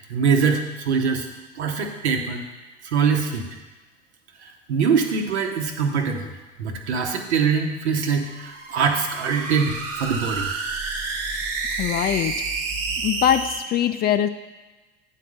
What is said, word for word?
measured soldiers, perfect taper, flawless fit. New streetwear is comfortable, but classic tailoring feels like art sculpted for the body. Right. But streetwear is